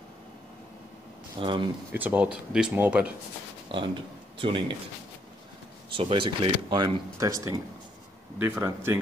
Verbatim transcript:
Um, it's about this moped and tuning it. So basically I'm testing different things